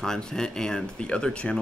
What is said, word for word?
content, and the other channel